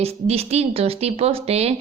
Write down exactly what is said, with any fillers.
distintos tipos de